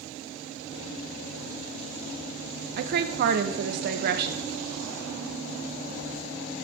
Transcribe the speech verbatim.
I crave pardon for this digression.